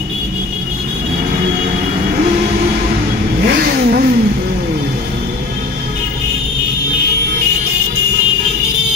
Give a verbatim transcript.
(no speech)